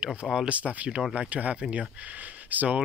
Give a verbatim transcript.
of all the stuff you don't like to have in your soul.